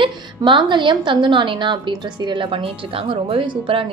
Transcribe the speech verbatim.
மாங்கல்யம் தந்துநானேனா அப்படின்ற சீரியல்ல பண்ணிட்டு இருக்காங்க. ரொம்பவே சூப்பரா